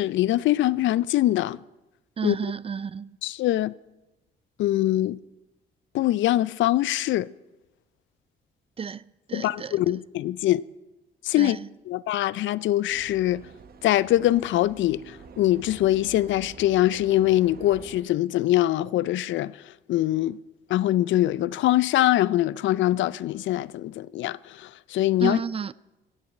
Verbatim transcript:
离得非常非常近的。嗯，嗯哼，嗯哼。是，嗯，不一样的方式。对，去对帮助人对对。前进。心理对。学吧，它就是在追根刨底，你之所以现在是这样，是因为你过去怎么怎么样了，或者是，嗯，然后你就有一个创伤，然后那个创伤造成你现在怎么怎么样。所以你要嗯嗯。